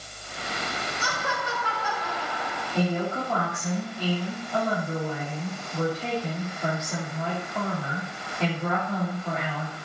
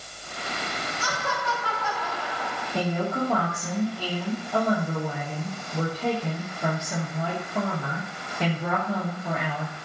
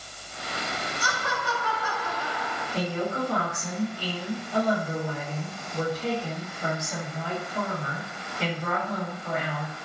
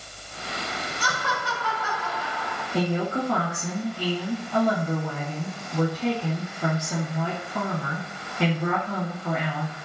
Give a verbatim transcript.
A yoke of oxen and a lumber wagon were taken from some white farmer and brought home for our